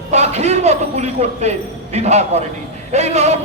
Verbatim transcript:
পাখির মতো গুলি করতে দ্বিধা করেনি। এই